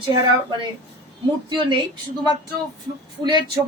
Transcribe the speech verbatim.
চেহারা মানে মূর্তিও নেই, শুধুমাত্র ফুলের ছবি।